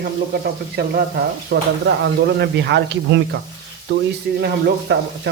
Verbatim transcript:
हम लोग का टॉपिक चल रहा था स्वतंत्रता आंदोलन में बिहार की भूमिका। तो इस चीज़ में हम लोग